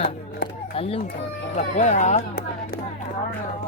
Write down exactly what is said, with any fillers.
தள்ளும் போ